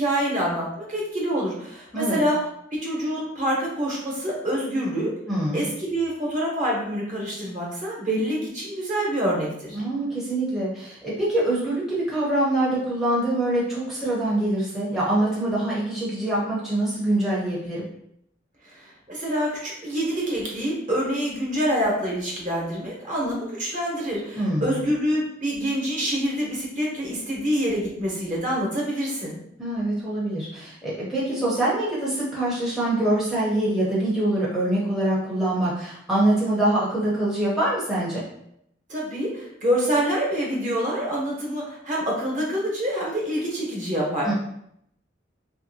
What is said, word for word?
Hikâyeyle anlatmak etkili olur. Evet. Mesela bir çocuğun parka koşması özgürlük, Hımm. eski bir fotoğraf albümünü karıştırmaksa bellek için güzel bir örnektir. A, kesinlikle. E, peki özgürlük gibi kavramlarda kullandığım örnek çok sıradan gelirse, ya, anlatımı daha ilgi çekici yapmak için nasıl güncelleyebilirim? Mesela küçük bir yedilik ekleyip örneği güncel hayatla ilişkilendirmek anlamı güçlendirir. Hımm. Özgürlüğü bir gencin şehirde bisikletle istediği yere gitmesiyle de anlatabilirsin. Ha, evet, olabilir. E e, peki sosyal medyada sık karşılaşılan görselleri ya da videoları örnek olarak kullanmak anlatımı daha akılda kalıcı yapar mı sence? Tabii görseller ve videolar anlatımı hem akılda kalıcı hem de ilgi çekici yapar. Hıh.